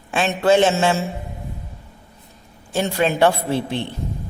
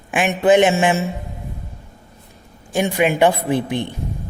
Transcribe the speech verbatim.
and twelve millimeters in front of V P.